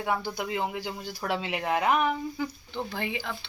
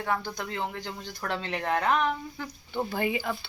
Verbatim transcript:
काम तो तभी होंगे जब मुझे थोड़ा मिलेगा आराम। तो भाई अब